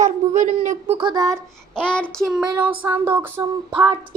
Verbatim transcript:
Bu bölümlük bu kadar. Eğer ki Melon Sandbox'un Part